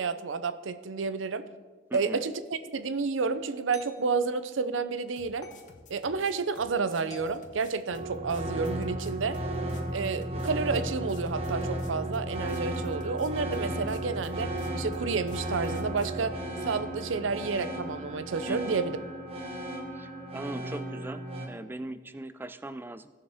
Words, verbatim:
hayatıma adapte ettim diyebilirim. Hı Eee, hı. açıkçası ne istediğimi yiyorum çünkü ben çok boğazını tutabilen biri değilim. Eee, ama her şeyden azar azar yiyorum. Gerçekten çok az yiyorum gün içinde. Eee, kalori açığım oluyor hatta çok fazla, enerji açığı oluyor. Onları da mesela genelde işte kuru yemiş tarzında başka sağlıklı şeyler yiyerek tamamlamaya çalışıyorum diyebilirim. Anladım, çok güzel. Ee, benim içimi kaçmam lazım.